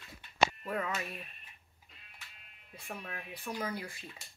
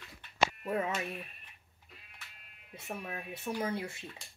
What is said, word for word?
Where are you? You're somewhere, you're somewhere in your sheep.